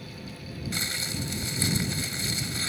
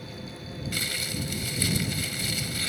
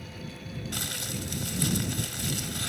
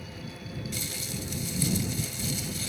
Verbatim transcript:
(no speech)